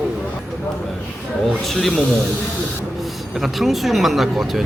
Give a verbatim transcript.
오, 칠리 모모. 약간 탕수육 맛 날 것 같아요.